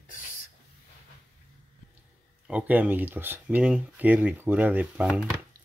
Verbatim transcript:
Ok, amiguitos, miren qué ricura de pan